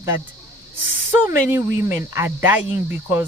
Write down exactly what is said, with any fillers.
that so many women are dying because